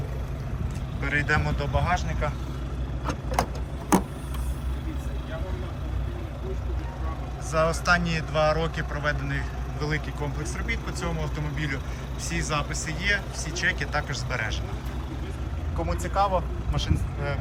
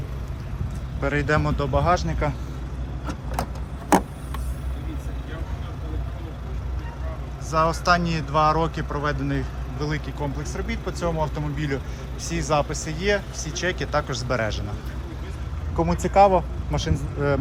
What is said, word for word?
Перейдемо до багажника. За останні два роки проведений великий комплекс робіт по цьому автомобілю. Всі записи є, всі чеки також збережені. Кому цікаво, машин...